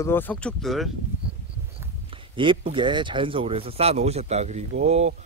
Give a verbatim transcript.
그래서 석축들 예쁘게 자연석으로 해서 쌓아 놓으셨다. 그리고